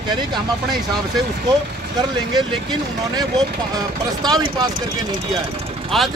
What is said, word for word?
कह रहे कि हम अपने हिसाब से उसको कर लेंगे, लेकिन उन्होंने वो प्रस्ताव ही पास करके नहीं दिया है। आज